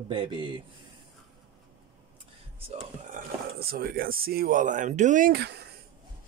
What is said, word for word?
baby. So, uh, so you can see what I'm doing.